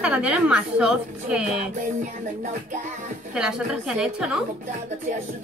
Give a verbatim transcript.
Esta canción es más soft que, que las otras que han hecho, ¿no?